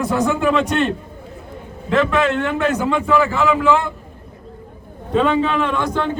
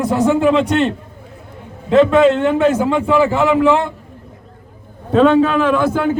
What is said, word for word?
స్వతంత్రం వచ్చి డెబ్బై ఎనభై సంవత్సరాల కాలంలో తెలంగాణ రాష్ట్రానికి